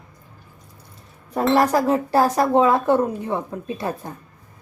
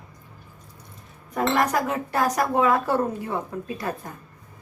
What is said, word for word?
चांगला असा घट्ट असा गोळा करून घेऊ आपण पिठाचा.